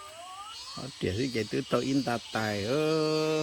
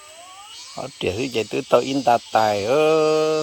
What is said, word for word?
họ chỉ chạy từ tàu in ta tài ơ